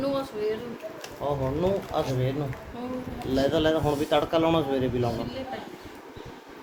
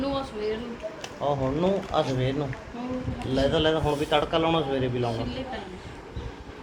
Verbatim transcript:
ਨੂੰ ਆ ਸਵੇਰ ਨੂੰ ਆ ਹੁਣ ਨੂੰ ਆ ਸਵੇਰ ਨੂੰ ਲੈ ਤਾਂ ਲੈ ਹੁਣ ਵੀ ਤੜਕਾ ਲਾਉਣਾ ਸਵੇਰੇ ਵੀ ਲਾਉਂਗਾ